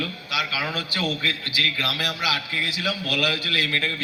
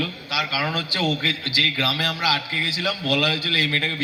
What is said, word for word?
তার কারণ হচ্ছে ওকে যেই গ্রামে আমরা আটকে গেছিলাম বলা হয়েছিল এই মেয়েটাকে